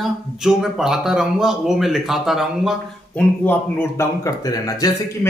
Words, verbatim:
जो मैं पढ़ाता रहूंगा वो मैं लिखाता रहूंगा, उनको आप नोट डाउन करते रहना। जैसे कि मैं